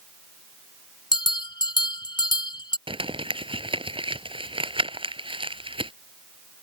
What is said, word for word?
(no speech)